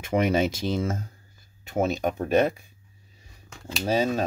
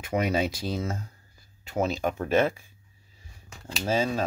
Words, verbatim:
twenty nineteen twenty Upper Deck. And then